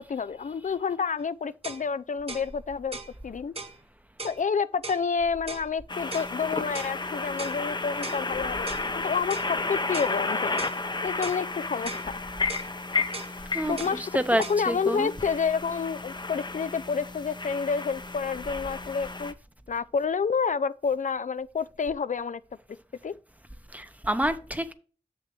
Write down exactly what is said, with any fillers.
করতে হবে, আমার দুই ঘন্টা আগে পরীক্ষা দেওয়ার জন্য বের হতে হবে প্রতিদিন। তো এই ব্যাপারটা নিয়ে মানে আমি একটু দোলনায় আছি যে আমার জন্য কোনটা ভালো হবে, কিন্তু আমার সবকিছুই বন্ধ, এই জন্য একটু সমস্যা। বুঝতে পারছি এমন হয়েছে যে এরকম পরিস্থিতিতে পড়েছে যে ফ্রেন্ডের হেল্প করার জন্য আসলে এখন না করলেও না, আবার না মানে করতেই হবে এমন একটা পরিস্থিতি। আমার ঠিক